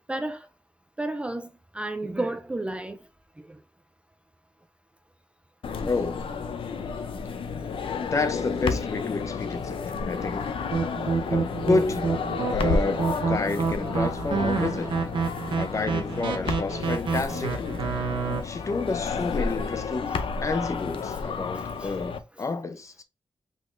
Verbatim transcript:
per- perhaps and got to life. Oh, that's the best way to experience it, I think. A good uh, guide can transform a visit. Our guide in Florence was fantastic too. She told us so many interesting anecdotes about the artists.